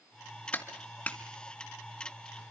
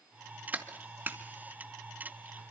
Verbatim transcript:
(no speech)